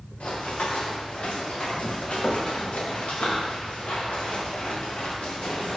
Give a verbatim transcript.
(no speech)